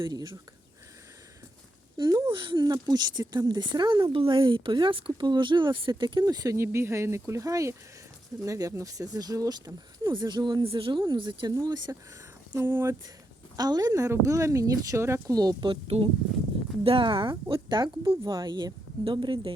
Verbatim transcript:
доріжок. Ну, на пучці там десь рана була, я їй пов'язку положила, все таке. Ну, сьогодні бігає, не кульгає. Навірно, все зажило ж там. Ну, зажило, не зажило, ну затягнулося. От. Але наробила мені вчора клопоту. Да, от так буває. Добрий день.